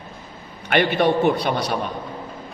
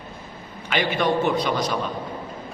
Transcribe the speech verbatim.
Ayo kita ukur sama-sama.